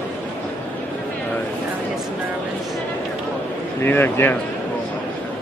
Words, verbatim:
Uh, yeah, he's nervous. Lean again.